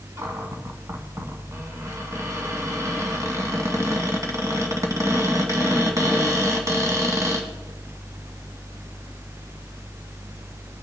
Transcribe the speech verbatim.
(no speech)